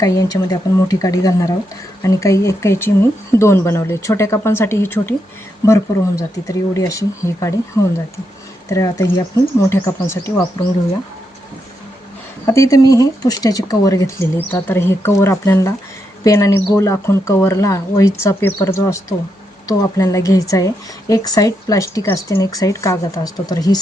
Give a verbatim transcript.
काही यांच्यामध्ये आपण मोठी काडी घालणार आहोत आणि काही एक काहीची मी दोन बनवले. छोट्या कपांसाठी ही छोटी भरपूर होऊन जाते, तर एवढी अशी ही काडी होऊन जाते. तर आता ही आपण मोठ्या कपांसाठी वापरून घेऊया. आता इथे मी हे पुष्ट्याचे कवर घेतलेले. तर हे कवर आपल्याला पेनाने गोल आखून कवरला वहीचा पेपर जो असतो तो आपल्याला घ्यायचा आहे. एक साईड प्लास्टिक असते आणि एक साईड कागद असतो. तर ही